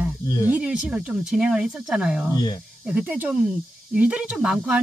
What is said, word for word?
예. 일일식을 좀 진행을 했었잖아요. 예. 그때 좀 일들이 좀 많고